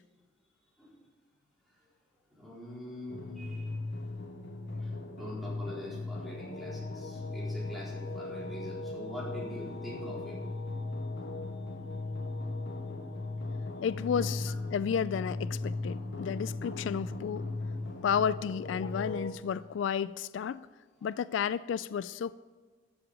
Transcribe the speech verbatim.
Um, don't apologize for reading classics. It's a classic for a reason. So, what did you think of it? It was heavier than I expected. The description of po- poverty and violence were quite stark, but the characters were so